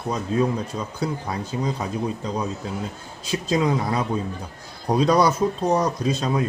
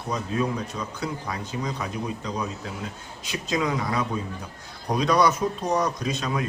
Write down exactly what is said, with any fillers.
와 뉴욕 매체가 큰 관심을 가지고 있다고 하기 때문에 쉽지는 않아 보입니다. 거기다가 소토와 그리샴을